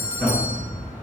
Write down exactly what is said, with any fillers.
No.